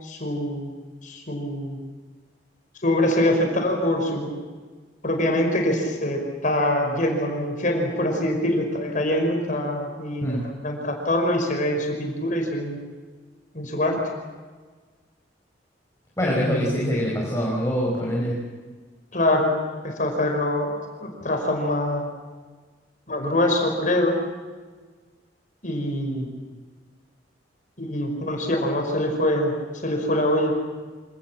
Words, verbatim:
su, su, su obra se ve afectada por su propia mente, que se está yendo al infierno, por así decirlo, está decayendo, está en un gran trastorno y se ve en su pintura y se ve en su arte. Bueno, es lo que se dice que le pasó a Van Gogh, ponele. Claro, esto va a hacer unos trazos más, más gruesos, creo. Y, y bueno, sí, a Van Gogh se le fue, se le fue la olla.